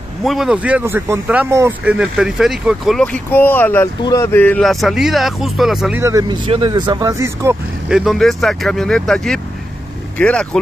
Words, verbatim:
Muy buenos días, nos encontramos en el periférico ecológico a la altura de la salida, justo a la salida de Misiones de San Francisco, en donde esta camioneta Jeep, que era